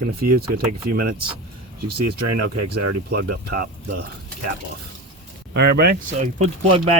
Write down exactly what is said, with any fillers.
In a few, it's going to take a few minutes. As you can see, it's drained okay because I already plugged up top the cap off. All right, everybody, so you put the plug back